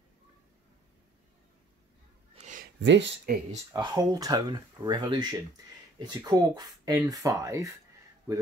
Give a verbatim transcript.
This is a whole tone Revolution. It's a Korg N five with